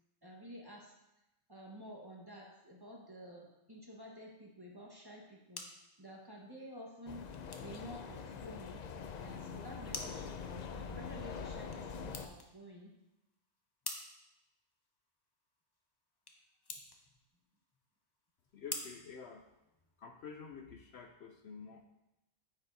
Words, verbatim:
uh, really ask uh, more on that about the introverted people, about shy people. That can they often be more outgoing? Yeah, so that's my question. Can you able to shy person more outgoing? Okay, yeah. Can pressure make a shy person more?